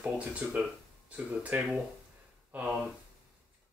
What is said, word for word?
bolted to the to the table. Um,